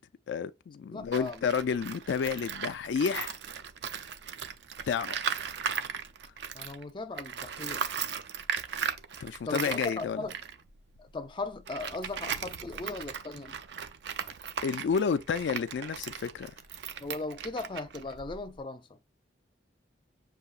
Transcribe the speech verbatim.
آآ لأ لو أنت م راجل متابع للدحّيح تعرف. أنا متابع للدحّيح. أنت مش طب متابع قصدك جيد على والّا الحلقة طب حرف أ قصدك على الحلقة الأولى والّا التانية؟ الأولى والتانية الاتنين نفس الفكرة. هو لو كده فهتبقى غالبًا فرنسا.